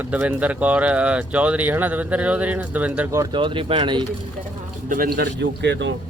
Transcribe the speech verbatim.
ਦਵਿੰਦਰ ਕੌਰ ਚੌਧਰੀ ਹੈ ਨਾ, ਦਵਿੰਦਰ ਚੌਧਰੀ ਨਾ, ਦਵਿੰਦਰ ਕੌਰ ਚੌਧਰੀ ਭੈਣ ਜੀ, ਦਵਿੰਦਰ ਯੂਕੇ ਤੋਂ।